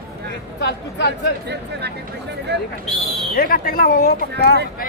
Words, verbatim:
चाल तू चाल चल एक अटॅक लावा हो पक्का.